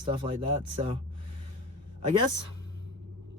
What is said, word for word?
stuff like that. So I guess